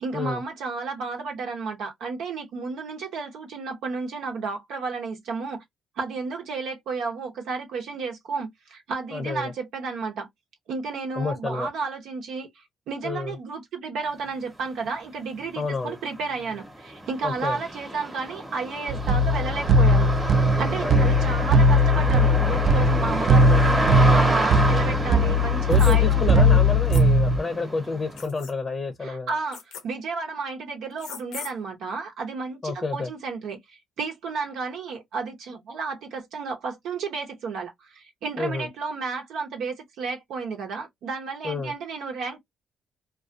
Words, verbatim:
ఇంక మా ఆ! అమ్మ చాలా బాధపడ్డారనమాట. అంటే "నీకు ముందు నుంచే తెలుసు చిన్నప్పటి నుంచే నాకు డాక్టర్ అవ్వాలనే ఇష్టము. అది ఎందుకు చేయలేకపోయావు? ఒకసారి క్వెషన్ జేసుకో" అది ఇది అదే. నాకు చెప్పేదనమాట. ఇంక నేను ఎమోషనల్‌గా. బాగా ఆలోచించి నిజంగానే హ్మ్. గ్రూప్స్‌కి ప్రిపేర్ అవుతానని చెప్పాను కదా! ఇంక డిగ్రీ తీసేసుకొని అవునవును. ప్రిపేర్ అయ్యాను. ఇంకా అలా ఓకే. అలా చేశాను కానీ ఐఏఎస్ దాకా వెళ్ళలేకపోయాను. అంటే మళ్ళీ చాలా కష్టపడ్డాను. గ్రూప్స్ కోసం మా అమ్మగారితో అలా నిలబెట్టాలి. మంచి కోచింగ్ తీసుకున్నారా స్థాయికొచ్చాలి. నార్మల్‌గా? ఈ అక్కడ ఇక్కడ కోచింగ్ తీసుకుంటూ ఉంటారు గదా! ఐఏఎస్ అనంగానే. ఆ! విజయవాడ మా ఇంటి దగ్గరలో ఒకటుండేదనమాట. అది మంచిగా ఓకే. ఓకే. కోచింగ్ సెంటరే. తీసుకున్నాను కానీ, అది చాలా అతి కష్టంగా ఫస్ట్ నుంచి బేసిక్స్ ఉండాల. హుహు. ఇంటర్మీడియేట్‌లో మ్యాథ్స్‌లో అంత బేసిక్స్ లేకపోయింది కదా! దానివల్ల ఏంటి హ్మ్. అంటే నేను ర్యాంక్